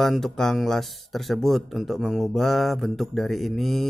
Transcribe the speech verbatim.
tukang las tersebut untuk mengubah bentuk dari ini